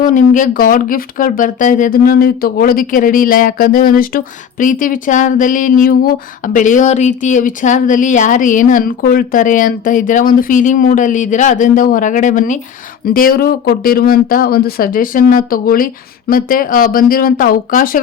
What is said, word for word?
ನಿಮಗೆ ಗಾಡ್ ಗಿಫ್ಟ್ಗಳು ಬರ್ತಾ ಇದೆ, ಅದನ್ನು ನೀವು ತಗೊಳ್ಳೋದಕ್ಕೆ ರೆಡಿ ಇಲ್ಲ. ಯಾಕಂದರೆ ಒಂದಿಷ್ಟು ಪ್ರೀತಿ ವಿಚಾರದಲ್ಲಿ ನೀವು ಬೆಳೆಯೋ ರೀತಿಯ ವಿಚಾರದಲ್ಲಿ ಯಾರು ಏನು ಅಂದ್ಕೊಳ್ತಾರೆ ಅಂತ ಇದ್ದೀರಾ, ಒಂದು ಫೀಲಿಂಗ್ ಮೂಡಲ್ಲಿ ಇದ್ದೀರಾ, ಅದರಿಂದ ಹೊರಗಡೆ ಬನ್ನಿ. ದೇವರು ಕೊಟ್ಟಿರುವಂಥ ಒಂದು ಸಜೆಷನ್ನ ತಗೊಳ್ಳಿ ಮತ್ತು ಬಂದಿರುವಂಥ ಅವಕಾಶ